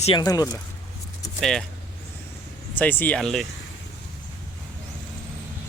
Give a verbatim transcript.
เสียงทั้งรถเลยแต่ใส่สี่อันเลย